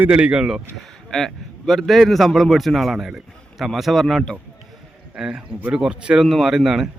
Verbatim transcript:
തെളിയിക്കണല്ലോ. വെറുതെ ഇരുന്ന് ശമ്പളം മേടിച്ചിരുന്ന ആളാണ് അയാൾ. തമാശ പറഞ്ഞാൽ കേട്ടോ. ഒരു കുറച്ച് നേരം ഒന്ന് മാറി നിന്നാണ്